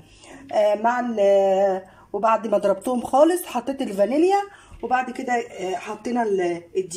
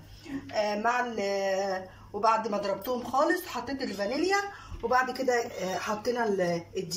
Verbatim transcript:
آه مع ال وبعد ما ضربتهم خالص حطيت الفانيليا، وبعد كده آه حطينا الدقيق.